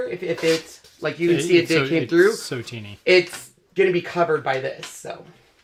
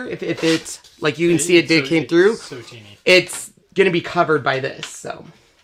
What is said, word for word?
If, if it's, like you can see it, it so, came through. So teeny. It's going to be covered by this, so.